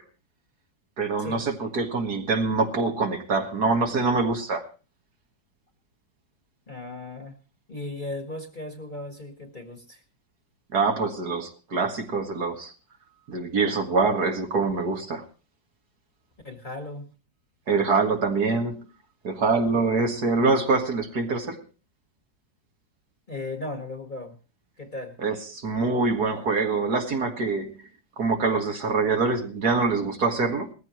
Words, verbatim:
Pero no sé Sí. por qué con Nintendo no puedo conectar. No, no sé, no me gusta. Ah, y es vos que has jugado así que te guste. Ah, pues de los clásicos, de los del Gears of War, es como me gusta. El Halo. El Halo también. El Halo ese. ¿Alguna vez jugaste el Splinter Cell? Eh, no, no lo he jugado. ¿Qué tal? Es muy buen juego. Lástima que como que a los desarrolladores ya no les gustó hacerlo.